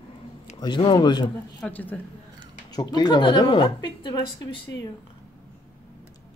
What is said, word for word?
Acıdı mı ablacığım? Acıdı. Çok değil ama değil mi? Bu kadar ama bitti. Başka bir şey yok.